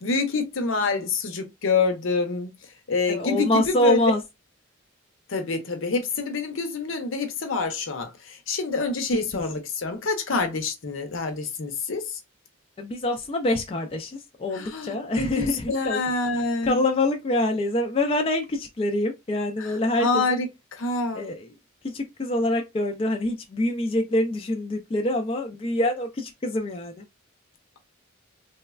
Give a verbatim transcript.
Büyük ihtimal sucuk gördüm, eee, Eee, gibi gibi olmazsa böyle olmaz. Tabii, tabii. Hepsini benim gözümün önünde hepsi var şu an. Şimdi önce şeyi sormak istiyorum. Kaç kardeştini kardeşsiniz siz? E, biz aslında beş kardeşiz. Oldukça Ne kal güzel. kalabalık bir aileyiz ve ben en küçükleriyim. Yani, böyle, herkesin, Harika. eee, küçük kız olarak gördüğü, hani, hiç büyümeyeceklerini düşündükleri ama büyüyen o küçük kızım yani.